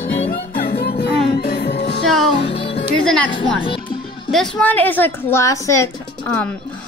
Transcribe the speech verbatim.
Um, so here's the next one. This one is a classic um,